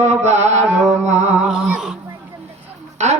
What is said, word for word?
বারো মা